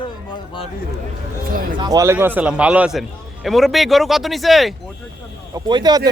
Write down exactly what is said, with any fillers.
ওয়ালাইকুম আসসালাম, ভালো আছেন? এই মুরব্বি গরু কত নিছে? কইতে